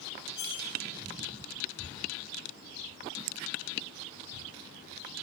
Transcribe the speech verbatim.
(no speech)